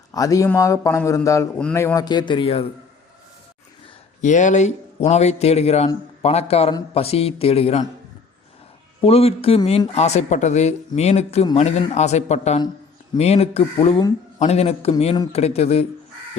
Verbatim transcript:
அதிகமாக பணம் இருந்தால் உன்னை உனக்கே தெரியாது. ஏழை உணவை தேடுகிறான், பணக்காரன் பசியை தேடுகிறான். புழுவிற்கு மீன் ஆசைப்பட்டது, மீனுக்கு மனிதன் ஆசைப்பட்டான். மீனுக்கு புழுவும் மனிதனுக்கு மீனும் கிடைத்தது.